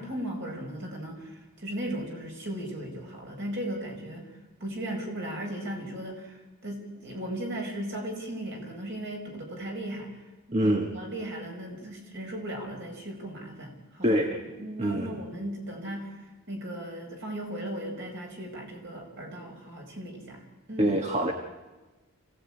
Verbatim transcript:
痛啊或者什么的，他可能就是那种就是修一修也就好了。但这个感觉不去医院出不来，而且像你说的，我们现在是稍微轻一点，可能是因为堵得不太厉害。嗯，要厉害了，那忍受不了了再去更麻烦。好，对，那那嗯。我们等他那个放学回来，我就带他去把这个耳道好好清理一下。嗯。对，好嘞。